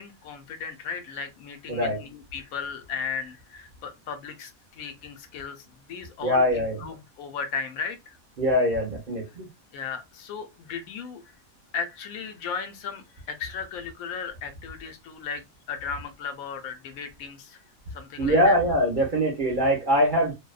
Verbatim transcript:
confident, right? Like meeting with Right. new people and pu- public speaking skills. These all Yeah, yeah, yeah. improved over time, right? Yeah, yeah, definitely. Yeah. So did you actually join some extracurricular activities too, like a drama club or a debate teams, something like that? Yeah, yeah, definitely. Like I have